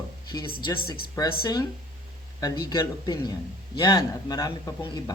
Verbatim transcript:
He is just expressing a legal opinion. Yan, at marami pa pong iba.